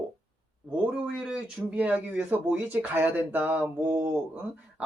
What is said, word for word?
월요일을 준비하기 위해서 뭐 일찍 가야 된다, 뭐 응?